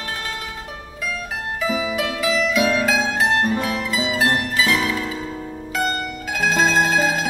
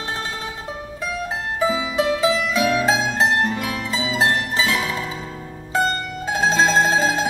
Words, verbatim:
(no speech)